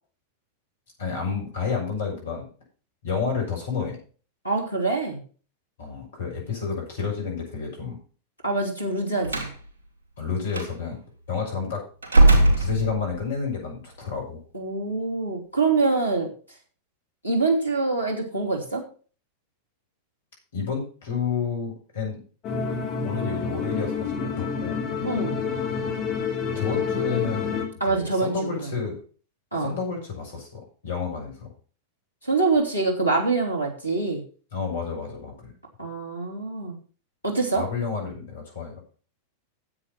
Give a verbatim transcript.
아니, 안, 아예 안 본다기보다 영화를 더 선호해. 아, 그래? 어, 그 에피소드가 길어지는 게 되게 좀 아, 맞아. 좀 루즈하지. 루즈해서 그냥 영화처럼 딱 두세 시간 만에 끝내는 게 난 좋더라고. 오, 그러면 이번 주에도 본 거 있어? 이번 주엔 오늘 요즘 월요일이어서 아직 못 봤고 응. 저번 주에는 아, 맞아. 그 저번 주구나. 썬더볼츠 어. 썬더볼츠 봤었어 영화관에서. 손석구치 이거 그 마블 영화 맞지? 어 맞아 맞아 마블. 아, 어땠어? 마블 영화를 내가 좋아해.